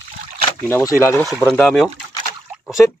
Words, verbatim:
Tingnan mo sa ilalim mo, sobrang dami oh. Pusit.